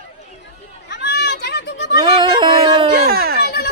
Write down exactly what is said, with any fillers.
Come on, jangan tunggu bola.